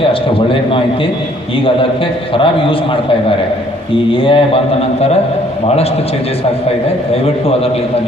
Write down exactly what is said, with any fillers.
ಅಷ್ಟೇ ಒಳ್ಳೆಯೂ ಐತಿ. ಈಗ ಅದಕ್ಕೆ ಖರಾಬ್ ಯೂಸ್ ಮಾಡ್ತಾ ಇದ್ದಾರೆ. ಈ ಎ ಐ ಬಂದ ನಂತರ ಭಾಳಷ್ಟು ಚೇಂಜಸ್ ಆಗ್ತಾ ಇದೆ. ದಯವಿಟ್ಟು ಅದರಲ್ಲಿ